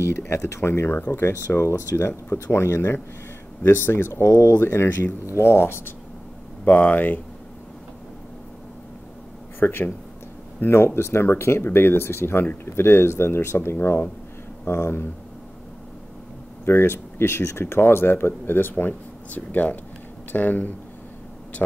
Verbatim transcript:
at the twenty meter mark. Okay, so let's do that. Put twenty in there. This thing is all the energy lost by friction. Note, this number can't be bigger than sixteen hundred. If it is, then there's something wrong. Um, various issues could cause that, but at this point, let's see what we got. ten